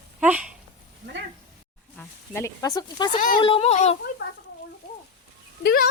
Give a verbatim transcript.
Ha? Mana? Ah, dali. Pasok, pasok ah, ulo mo, oh. Ay, pasok ang ulo ko. Di ba?